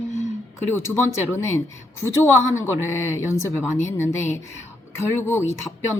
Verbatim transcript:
그리고 두 번째로는 구조화하는 거를 연습을 많이 했는데 결국 이 답변을